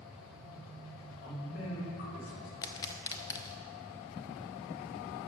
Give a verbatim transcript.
A Merry Christmas.